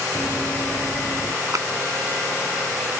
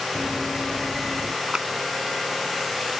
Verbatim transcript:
(no speech)